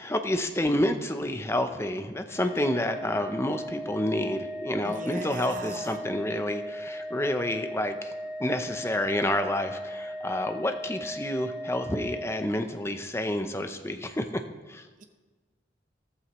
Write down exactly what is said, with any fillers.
Help you stay mentally healthy. That's something that, uh, most people need, you know? Mental health is Yeah. something really, really, like, necessary in our life. Uh, what keeps you healthy and mentally sane, so to speak?